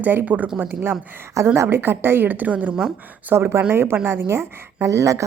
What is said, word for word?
ஜரி போட்டிருக்கோம் பார்த்தீங்களா, அது வந்து அப்படியே கட்டாகி எடுத்துகிட்டு வந்துடும் மேம். ஸோ அப்படி பண்ணவே பண்ணாதீங்க. நல்லா